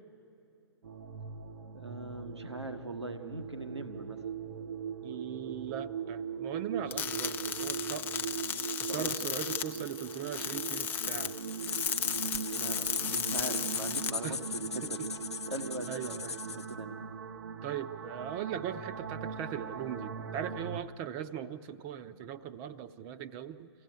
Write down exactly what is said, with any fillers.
آآ مش عارف والله، ممكن النمر مثلًا. لأ، ما هو النمر على الأرض برضه، هو الصقر. الصقر سرعته بتوصل لتلتمية وعشرين كيلو في الساعة. لا مش عارف، ما عنديش معلومات في الحتة دي. اسألني بقى أيوه، أيوه. حتة تانية. طيب أقول لك بقى في الحتة بتاعتك بتاعة العلوم دي، أنت عارف إيه هو أكتر غاز موجود في الكو في كوكب الأرض أو في الغلاف الجوي؟